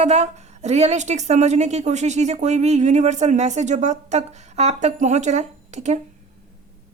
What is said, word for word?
ज़्यादा रियलिस्टिक समझने की कोशिश कीजिए, कोई भी यूनिवर्सल मैसेज जब आप तक आप तक पहुंच रहा है, ठीक है।